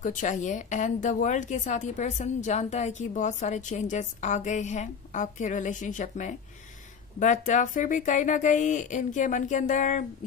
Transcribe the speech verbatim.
को चाहिए। And the world के साथ ये पर्सन जानता है कि बहुत सारे चेंजेस आ गए हैं आपके रिलेशनशिप में, बट uh, फिर भी कहीं ना कहीं इनके मन के अंदर